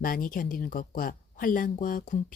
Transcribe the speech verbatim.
많이 견디는 것과 환난과 궁핍